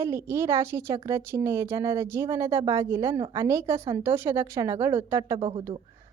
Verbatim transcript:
ಈ ರಾಶಿ ಚಕ್ರ ಚಿಹ್ನೆಯ ಜನರ ಜೀವನದ ಬಾಗಿಲನ್ನು ಅನೇಕ ಸಂತೋಷದ ಕ್ಷಣಗಳು ತಟ್ಟಬಹುದು.